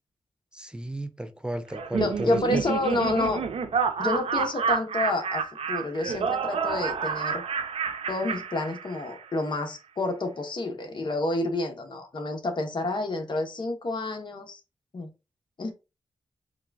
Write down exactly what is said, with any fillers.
Sí, tal cual, tal cual. No, yo Entonces, por pues eso no no yo no pienso tanto a a futuro. Yo siempre trato de tener todos mis planes como lo más corto posible y luego ir viendo, no no me gusta pensar: "Ay, dentro de cinco años". Mm.